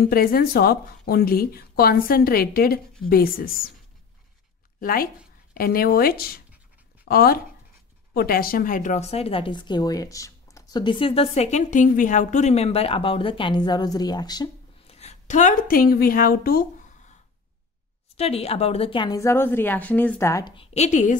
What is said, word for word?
in presence of only concentrated bases like N A O H or potassium hydroxide, that is K O H. So this is the second thing we have to remember about the Cannizzaro reaction. Third thing we have to study about the Cannizzaro reaction is that it is